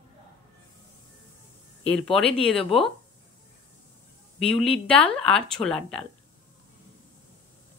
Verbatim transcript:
এরপরে দিয়ে দেব বিউলির ডাল আর ছোলার ডাল।